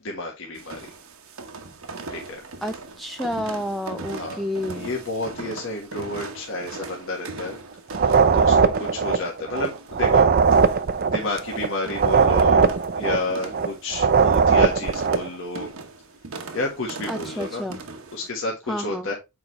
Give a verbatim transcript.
दिमागी बीमारी, ठीक है। अच्छा, हाँ, ओके। ये बहुत ही ऐसा इंट्रोवर्ट शाय सा बंदा रहता है, तो उसको कुछ हो जाता है, मतलब देखो दिमागी बीमारी बोलो या कुछ भूतिया चीज बोल लो या कुछ भी बोल अच्छा लो ना, अच्छा। उसके साथ हाँ कुछ हाँ। होता है